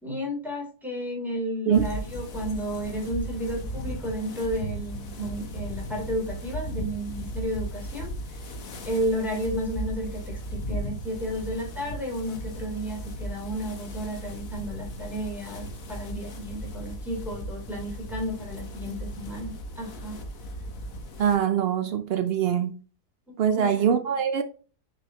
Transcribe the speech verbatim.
Mientras que en el Sí. horario, cuando eres un servidor público dentro del muni- en la parte educativa del Ministerio de Educación, el horario es más o menos el que te expliqué, de siete a dos de la tarde, uno que otro día se queda una o dos horas realizando las tareas para el día siguiente con los chicos o planificando para la siguiente semana. Ajá. Ah, no, súper bien. Pues ahí uno debe